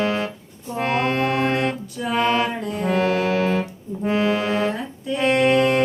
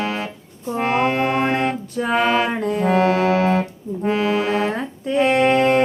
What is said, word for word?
કોણ જાણે ગુણ તે